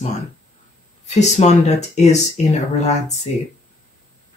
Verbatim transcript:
man. Fist man that is in a relaxing